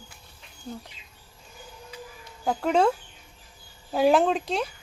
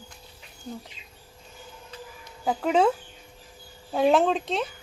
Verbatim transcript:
തക്കുടു വെള്ളം കുടിക്ക്.